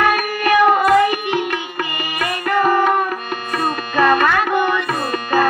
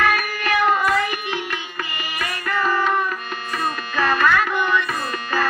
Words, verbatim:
জানলেও ওই চিঠি কেন দুর্গা মাগো দুর্গা